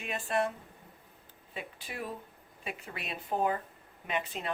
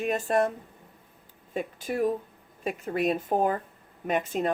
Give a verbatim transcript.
D S M, thick two, thick three and four, maxing out